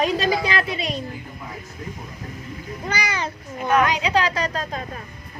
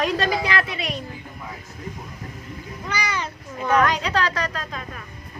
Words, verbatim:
Yung damit ni Ate Rain. White. Ito, ito, ito, ito, ito.